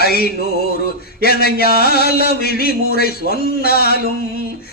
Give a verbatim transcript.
ஐநூறு என ஞால விழிமுறை சொன்னாலும்